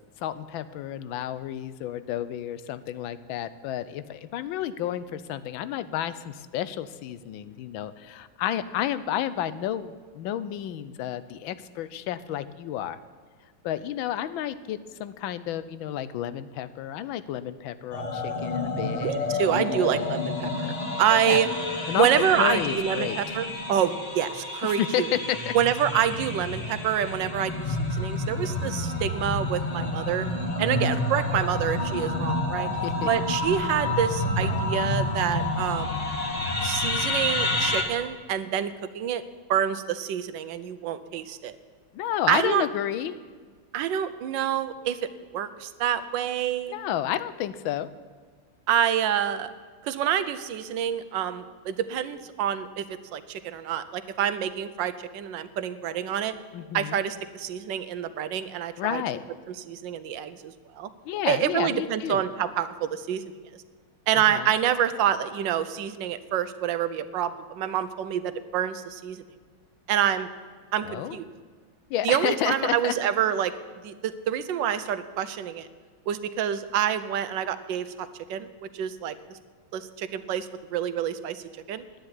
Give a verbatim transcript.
salt and pepper and Lowry's or Adobe or something like that. But if if I'm really going for something, I might buy some special seasonings. You know, I I am I am by no no means uh, the expert chef like you are, but you know, I might get some kind of, you know, like lemon pepper. I like lemon pepper on chicken a bit, Me and too. I do like lemon pepper. yeah, I and also whenever I curry do is lemon great. pepper, oh yes, curry too. Whenever I do lemon pepper and whenever I do seasonings, there was this stigma with my mother. And again, correct my mother if she is wrong, right? But she had this idea that um, seasoning chicken and then cooking it burns the seasoning and you won't taste it. No, I I don't don't agree. I don't know if it works that way. No, I don't think so. I uh because when I do seasoning, um, it depends on if it's like chicken or not. Like if I'm making fried chicken and I'm putting breading on it, I hmm try to stick the seasoning in the breading and I try to Right. put some seasoning in the eggs as well. It, Yeah, it yeah, really me depends too. on how powerful the seasoning is. And I, hmm I never thought that, you know, seasoning it first would ever be a problem, but my mom told me that it burns the seasoning. And I'm I'm Oh, confused. yeah. The only time I was ever like the, the, the reason why I started questioning it was because I went and I got Dave's Hot Chicken, which is like this, this chicken place with really, really spicy chicken.